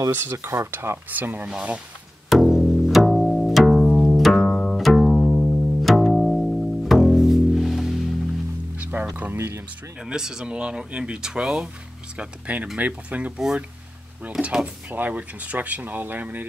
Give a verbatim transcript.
Well, this is a carved top, similar model. Spiracore medium stream. And this is a Milano M B twelve. It's got the painted maple fingerboard, real tough plywood construction, all laminated.